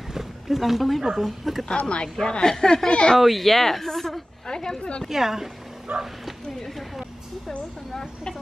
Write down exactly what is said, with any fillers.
It's unbelievable. Look at that. Oh my god. Oh yes. Yeah.